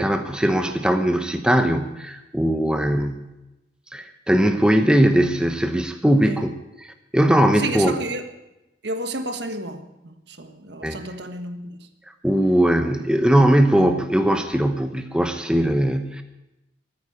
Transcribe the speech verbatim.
Ela, por ser um hospital universitário, o, um, tem muito boa ideia desse serviço público. Eu normalmente... Sim, vou... eu, eu vou sempre ao São João. Só, ao é. Santo António não conheço. O, um, eu normalmente vou... Eu gosto de ir ao público. Gosto de ser... Uh,